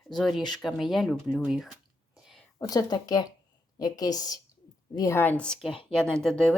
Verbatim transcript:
з орішками. Я люблю їх. Оце таке якесь віганське. Я не додивилася.